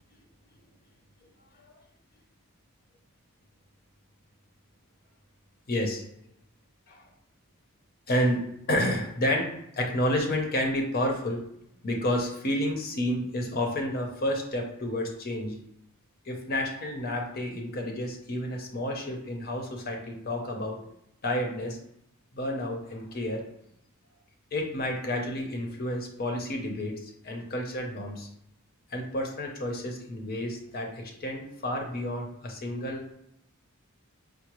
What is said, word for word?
Yes, and that acknowledgement can be powerful because feeling seen is often the first step towards change. If National Nap Day encourages even a small shift in how society talk about tiredness, burnout, and care, it might gradually influence policy debates and cultural norms and personal choices in ways that extend far beyond a single